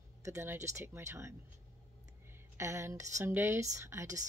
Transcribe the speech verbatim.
but then I just take my time. And some days I just